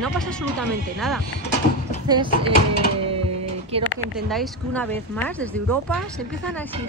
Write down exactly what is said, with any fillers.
No pasa absolutamente nada. Entonces, eh, quiero que entendáis que una vez más desde Europa se empiezan a exigir